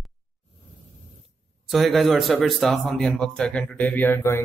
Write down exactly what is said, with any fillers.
So hey guys, what's up? It's Taf from the Unbox Tech, and today we are going